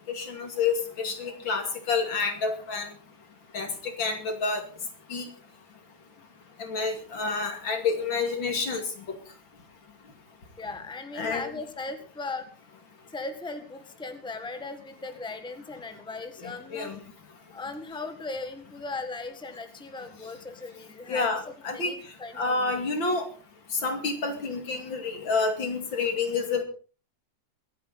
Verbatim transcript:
Questions is especially classical and uh, fantastic and the speak imag- uh, and imaginations book Yeah, and we have and a self uh, self help books can provide us with the guidance and advice on the yeah, on how to uh, improve our lives and achieve our goals. Also, we have yeah, such I many think kinds of uh, you books. know some people thinking re- uh, thinks reading is a